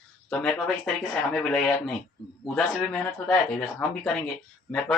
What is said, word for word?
तो मेरे को भाई इस तरीके से हमें भी लगेगा कि नहीं, उधर से भी मेहनत होता है तो इधर से हम भी करेंगे। मेरे को